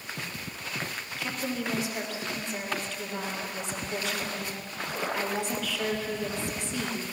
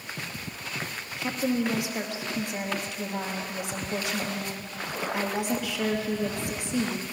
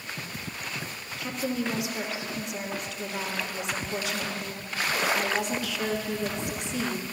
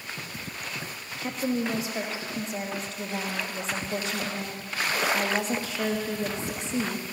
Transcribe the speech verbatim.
Captain Nemo's first concern was to revive this unfortunate man. I wasn't sure he would succeed.